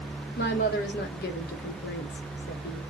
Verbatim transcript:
My mother is not given to complaints, said he.